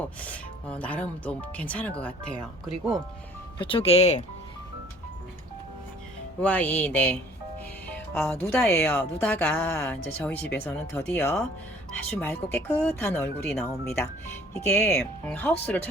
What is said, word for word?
어, 나름 또 괜찮은 것 같아요. 그리고 저쪽에 이 아이 네 어, 누다예요. 누다가 이제 저희 집에서는 드디어 아주 맑고 깨끗한 얼굴이 나옵니다. 이게 음, 하우스를